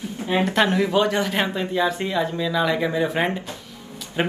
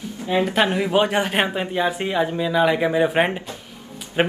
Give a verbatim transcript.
And थानू भी बहुत ज़्यादा टाइम तो इंतजार सी। अज मेरे नाल है मेरे फ्रेंड